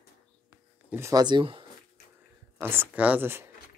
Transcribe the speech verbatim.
Eles fazem as casas